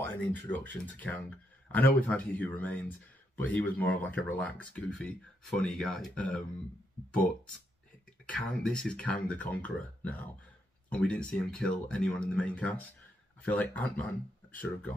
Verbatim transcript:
an introduction to Kang. I know we've had He Who Remains, but he was more of like a relaxed, goofy, funny guy. Um, but Kang, this is Kang the Conqueror now, and we didn't see him kill anyone in the main cast. I feel like Ant-Man should have gone.